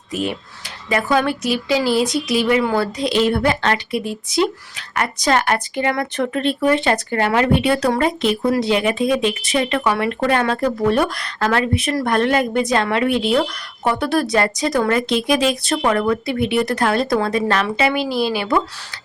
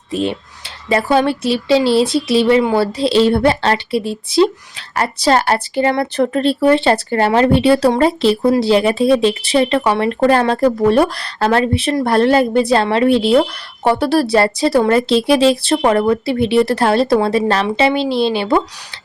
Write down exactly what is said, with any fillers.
দিয়ে। দেখো আমি ক্লিপটা নিয়েছি, ক্লিপের মধ্যে এইভাবে আটকে দিচ্ছি। আচ্ছা, আজকের আমার ছোট রিকোয়েস্ট, আজকের আমার ভিডিও তোমরা কে কোন জায়গা থেকে দেখছো একটা কমেন্ট করে আমাকে বলো। আমার ভীষণ ভালো লাগবে যে আমার ভিডিও কত দূর যাচ্ছে, তোমরা কে কে দেখছো পরবর্তী ভিডিওতে, তাহলে তোমাদের নামটা আমি নিয়ে নেব।